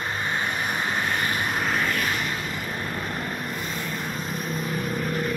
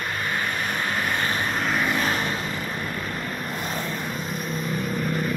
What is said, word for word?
(no speech)